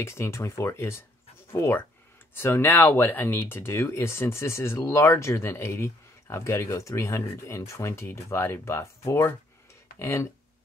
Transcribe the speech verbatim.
sixteen, twenty-four is four. So now what I need to do is, since this is larger than eighty, I've got to go three hundred twenty divided by four. And